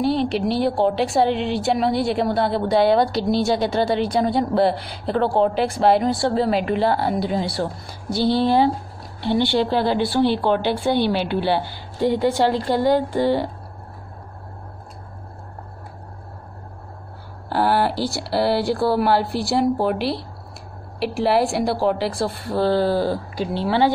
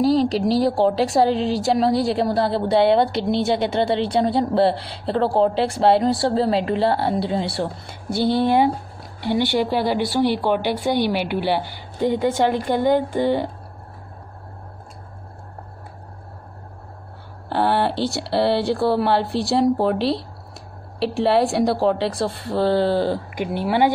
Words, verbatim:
kidney जो cortex वारे reason में हूंदी जेके मूं तव्हांखे ॿुधाया हुआ किडनी जा केतिरा त रीजन हुजनि ॿ हिकिड़ो कॉर्टेक्स ॿाहिरियों हिसो ॿियो मेडुला अंदरियों हिसो जीअं हीअं हिन शेप खे अगरि ॾिसूं हीअ कॉर्टेक्स ही मेडुला त हिते छा लिखियल आहे त ईच जेको मालफिजन body it lies in the cortex of kidney माना